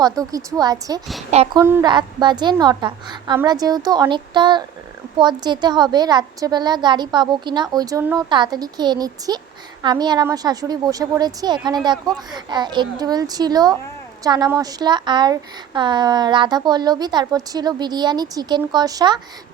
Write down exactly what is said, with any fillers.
কত কিছু আছে। এখন রাত বাজে নটা। আমরা যেহেতু অনেকটা পথ যেতে হবে, রাত্রেবেলা গাড়ি পাবো কি না ওই জন্য তাড়াতাড়ি খেয়ে নিচ্ছি। আমি আর আমার শাশুড়ি বসে পড়েছি। এখানে দেখো এগ রোল ছিল, চানা মশলা আর রাধা পল্লবী, তারপর ছিল বিরিয়ানি, চিকেন কষা,